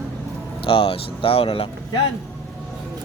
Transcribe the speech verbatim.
Ah, isang tao na lang. Yan.